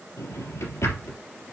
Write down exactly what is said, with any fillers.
(no speech)